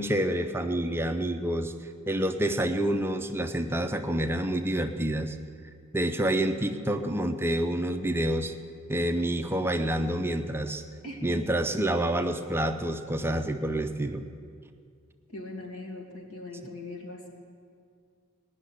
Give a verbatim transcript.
Chévere, familia, amigos, en los desayunos, las sentadas a comer eran muy divertidas. De hecho, ahí en TikTok monté unos videos, eh, mi hijo bailando mientras, mientras lavaba los platos, cosas así por el estilo. Qué buena anécdota, qué bonito vivirlo así.